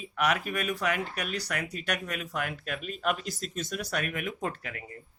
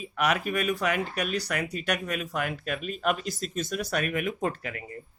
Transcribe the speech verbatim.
Are की value find कर ली, sine theta की वैल्यू फाइंड कर ली। अब इस इक्वेशन में सारी वैल्यू पुट करेंगे।